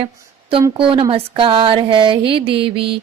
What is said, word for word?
तुमको नमस्कार है हे देवी,